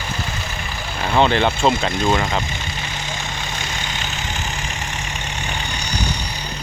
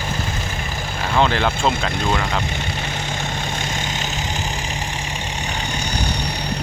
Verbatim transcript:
เฮาได้รับชมกันอยู่นะครับ